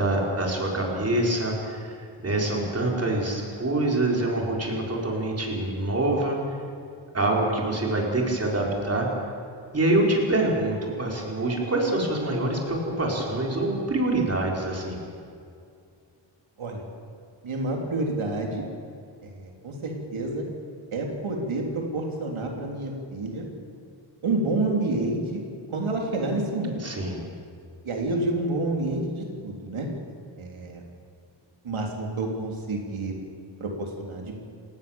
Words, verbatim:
da sua cabeça, né, são tantas coisas, é uma rotina totalmente nova, algo que você vai ter que se adaptar. E aí eu te pergunto, assim, hoje, quais são as suas maiores preocupações ou prioridades, assim? Olha, minha maior prioridade, eh, com certeza, é poder proporcionar para minha filha um bom ambiente quando ela chegar nesse mundo. Sim, E aí eu digo um bom ambiente de tudo, né? Eh, o máximo que eu conseguir proporcionar de